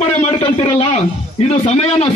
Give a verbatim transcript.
ಮಾಡಿದಂತಿರಲ್ಲ, ಇದು ಸಮಯನ